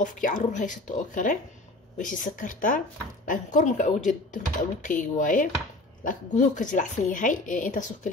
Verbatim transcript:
qofkii caruur haysato oo kale way siisan kartaa laakiin kor marka ugu jeedto abuurkayga waaye laakiin guduhu ka jilacsan yahay intaas oo